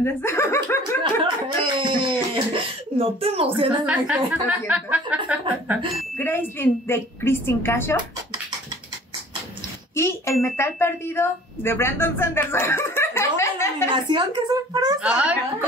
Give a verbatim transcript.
eh, no te emociones, Graceland de Kristin Cashel. Y El metal perdido de Brandon Sanderson. ¡No, la nominación! ¡Qué sorpresa! Ay,